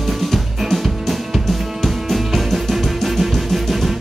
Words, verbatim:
(no speech)